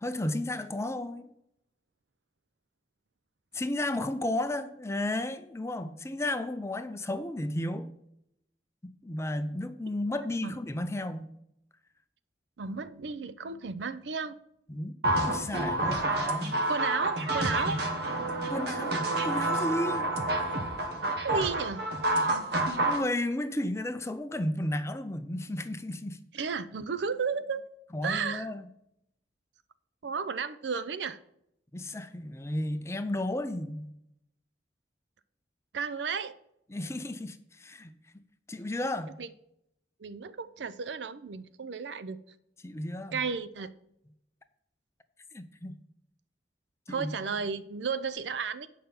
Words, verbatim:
Hơi thở sinh ra đã có rồi, sinh ra mà không có đâu đấy, đúng không, sinh ra mà không có nhưng mà sống không thể thiếu, và lúc mất đi mà, không thể mang theo. mà mất đi lại không thể mang theo. Ừ. Sai quá khó. Quần áo, quần áo. Quần áo, quần áo gì? Cái gì nhỉ? Người nguyên thủy người ta sống cũng cần quần áo đâu mà. Thế à? Khó nha. Khó của Nam Cường ấy nhỉ? Sai rồi, em đố thì căng đấy. Chịu chưa? Mình mình mất cốc trà sữa nó mình không lấy lại được. Chịu chưa? Cay thật. Thôi trả lời luôn cho chị đáp án đi.